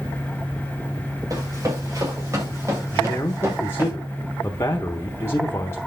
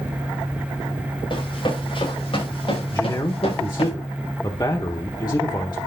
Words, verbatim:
Generically considered, a battery is a device